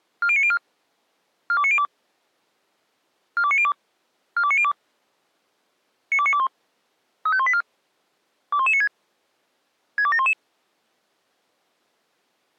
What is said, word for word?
(no speech)